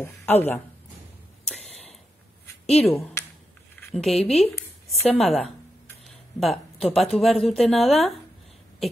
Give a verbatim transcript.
Hau da, hiru gehi bi zema da? Ba, topatu behar dutena da